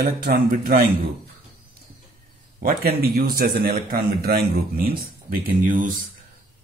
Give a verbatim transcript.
Electron withdrawing group. What can be used as an electron withdrawing group means we can use